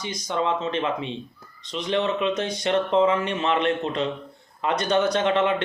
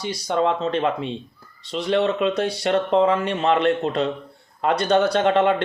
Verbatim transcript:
सर्वात मोठी बातमी सुजल्यावर कळतंय शरद पवारांनी मारलंय कुठं. अजितदादाच्या गटाला